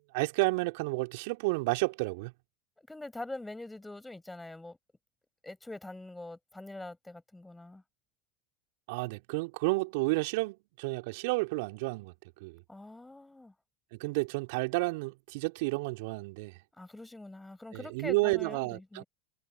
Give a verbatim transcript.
아이스크림 아메리카노 먹을 때 시럽 뿌리면 맛이 없더라고요. 근데 다른 메뉴들도 좀 있잖아요. 뭐 애초에 단 거 바닐라 라떼 같은 거나. 아 네. 그런 그런 것도 오히려 시럽 저는 약간 시럽을 별로 안 좋아하는 것 같아요. 그 아. 예 근데 전 달달한 디저트 이런 건 좋아하는데 아 그러시구나. 그럼 네 그렇게 음료에다가 가능해요? 네 딱 네.